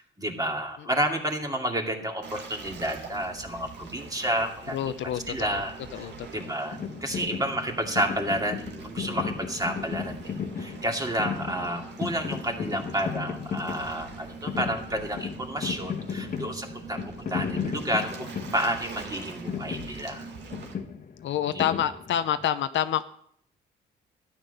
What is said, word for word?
'Di ba? Mm. Marami pa rin namang magagandang oportunidad, ah, sa mga probinsya kung True, nando'n man true. Totoo, sila, totoo, 'di totoo. ba? Kasi yung iba makipagsapalaran gusto makipagsapalaran din. Kaso lang, ah, kulang yung kanilang parang, ah, ano 'to, parang kanilang impormasyon doon sa punta pupuntahan nilang lugar kung paano yung magiging buhay nila. Oo, tama, Yun. tama, tama, tama.